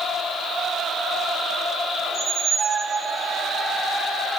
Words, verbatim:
(no speech)